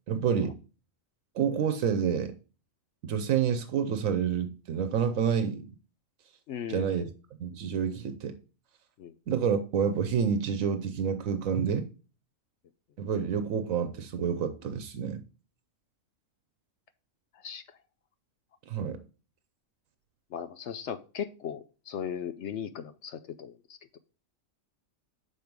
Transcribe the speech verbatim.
やっぱり高校生で女性にエスコートされるってなかなかないうん。じゃないですか、日常生きてて。うん。だからこう、やっぱ非日常的な空間で、やっぱり旅行感あってすごい良かったですね。確かに。はい。まあでもそしたら結構そういうユニークなことされてると思うんですけど。